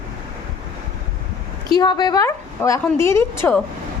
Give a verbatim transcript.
কি হবে এবার? ও এখন দিয়ে দিচ্ছ?